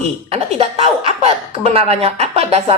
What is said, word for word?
Anda tidak tahu apa kebenarannya, apa dasar